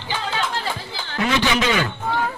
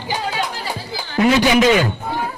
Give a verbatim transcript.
മുന്നൂറ്റി അമ്പത്